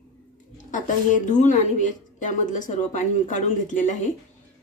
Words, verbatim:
आता हे धुवून आणि यामधलं सर्व पाणी मी काढून घेतलेलं आहे.